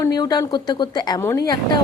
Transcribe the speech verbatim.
new town করতে করতে এমনই একটা